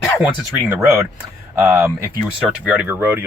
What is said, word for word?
once it's reading the road, um, if you start to veer out of your road,